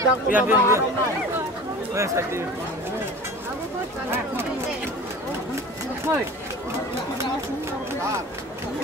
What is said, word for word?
Biar biar biar. Wes tadi. Hoi.